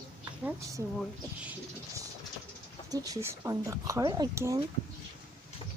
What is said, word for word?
Let's see where she is. I think she's on the car again.